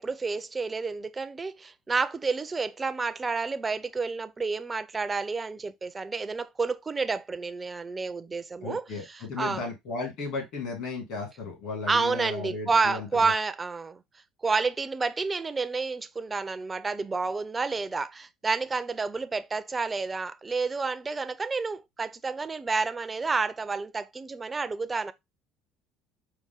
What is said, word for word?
ఎప్పుడు ఫేస్ చేయలేదు. ఎందుకంటే నాకు తెలుసు ఎట్లా మాట్లాడాలి, బయటికి వెళ్ళినప్పుడు ఏం మాట్లాడాలి అని చెప్పేసి. అంటే ఏదైనా కొనుక్కునేటప్పుడు నేను అనే ఉద్దేశము. ఓకే. అయితే ఆ! మీరు దాని క్వాలిటీ బట్టి నిర్ణయం చేస్తారు. వాళ్ళడిగిన అవునండి. క్వా రేట్‌కి ఎంత క్వా బ ఆ! క్వాలిటీని బట్టి నేను నిర్ణయించుకుంటాననమాట. అది బాగుందా? లేదా? దానికి అంత డబ్బులు పెట్టచ్చా? లేదా? లేదు అంటే గనక నేను ఖచ్చితంగా నేను బేరం అనేది ఆడతా. వాళ్ళని తగ్గించమని అడుగుతాను.